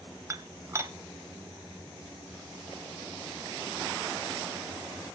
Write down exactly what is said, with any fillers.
(no speech)